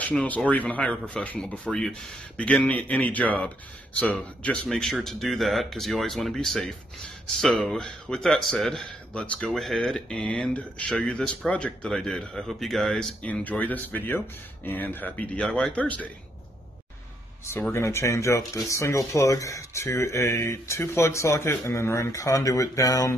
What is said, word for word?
professionals or even hire a professional before you begin any, any job. So just make sure to do that because you always want to be safe. So with that said, let's go ahead and show you this project that I did. I hope you guys enjoy this video, and happy D I Y Thursday. So we're going to change out the single plug to a two plug socket and then run conduit down